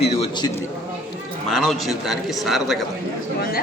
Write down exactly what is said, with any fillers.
ఇది వచ్చింది మానవ జీవితానికి సార్థకత.